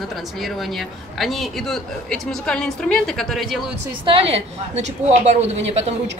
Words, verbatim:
на транслирование. Они идут, эти музыкальные инструменты, которые делаются из стали, на ЧПУ оборудование, потом ручка